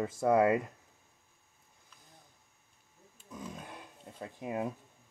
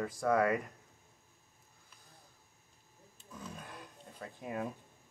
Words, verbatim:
other side, if I can.